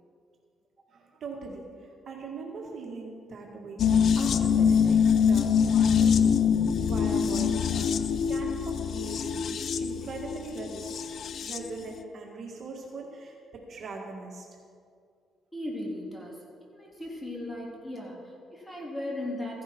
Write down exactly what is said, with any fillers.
Totally. I remember feeling that way after finishing the Mars via voyager. Canapa feels incredibly res- resilient and resourceful, but dragonist. He really does. It makes you feel like, yeah, if I were in that